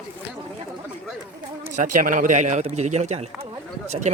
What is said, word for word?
સાચિયામાં બધું હાલે, હવે તો બીજી જગ્યાનું ક્યાં હાલે. સાચિયા